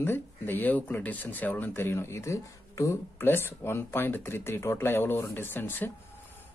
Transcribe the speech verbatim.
வந்து இந்த ஏவுக்குள்ள டிஸ்டன்ஸ் எவ்வளவுன்னு தெரியணும். இது two plus one point three three டோட்டலா எவ்வளவு வரும் டிஸ்டன்ஸ்